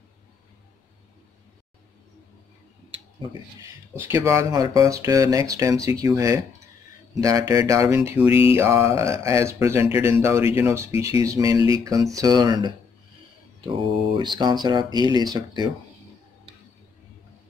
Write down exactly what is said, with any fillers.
Okay okay. उसके बाद हमारे पास नेक्स्ट एमसीक्यू है that uh, Darwin theory uh, as presented in the origin of species mainly concerned. तो इसका आंसर आप ए ले सकते हो.